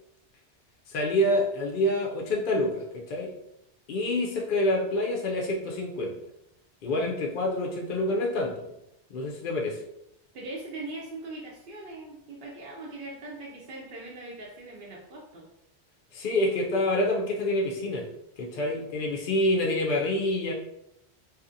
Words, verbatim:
salía al día ochenta lucas, ¿cachai? Y cerca de la playa salía ciento cincuenta. Igual entre cuatro y ochenta lucas no es tanto. No sé si te parece. Pero ese tenía cinco habitaciones. ¿Y para qué vamos a tirar tanta? Quizás entre veinte habitaciones menos costo. Sí, es que estaba barata porque esta tiene piscina, ¿cachai? Tiene piscina, tiene parrilla.